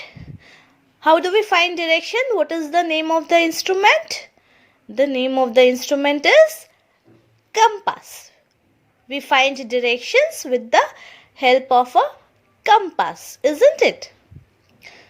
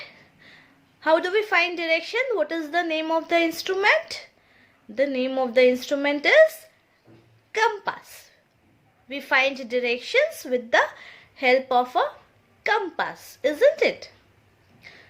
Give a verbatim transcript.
How do we find direction? What is the name of the instrument? The name of the instrument is compass. We find directions with the help of a compass, isn't it?